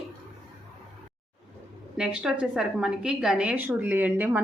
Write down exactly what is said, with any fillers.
Next వచ్చేసరికి మనకి గణేష్ ఉర్లి అండి.